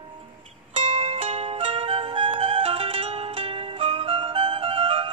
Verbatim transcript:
(no speech)